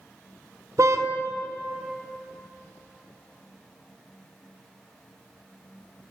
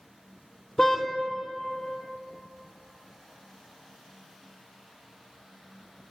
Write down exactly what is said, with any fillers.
(no speech)